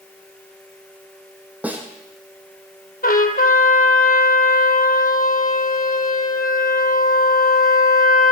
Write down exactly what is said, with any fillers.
(no speech)